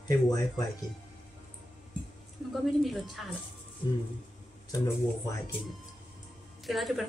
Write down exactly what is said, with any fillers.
ให้วัวให้ควายกินมันก็ไม่ได้มีรสชาติอืมสำหรับวัวควายกินคือเราจะเป็น